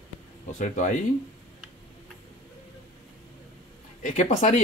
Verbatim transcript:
Lo suelto ahí. ¿Qué pasaría